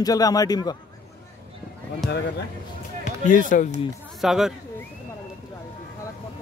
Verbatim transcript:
चल रहा है हमारी टीम का। कौन झगड़ा कर रहा है? ये सागर।